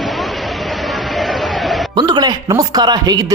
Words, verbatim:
ಬಂಧುಗಳೇ ನಮಸ್ಕಾರ, ಹೇಗಿದ್ದೀರಿ?